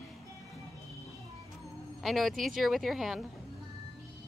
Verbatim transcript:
I know it's easier with your hand.